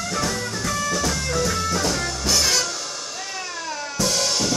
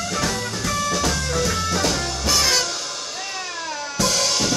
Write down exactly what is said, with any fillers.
(no speech)